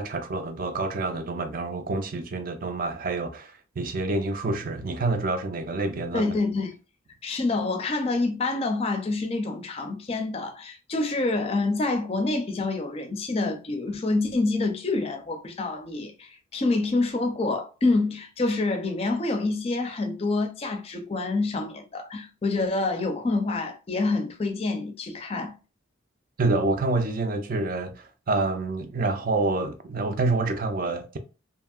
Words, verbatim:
产出了很多高质量的动漫，比方说宫崎骏的动漫，还有一些炼金术士。你看的主要是哪个类别的？对对对，是的，我看的一般的话就是那种长篇的，就是嗯、呃在国内比较有人气的，比如说《进击的巨人》，我不知道你听没听说过，就是里面会有一些很多价值观上面的，我觉得有空的话也很推荐你去看。对的，我看过《极境的巨人》，嗯，然后，那我但是我只看过电